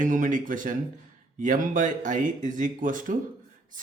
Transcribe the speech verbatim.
moment equation m by I is equals to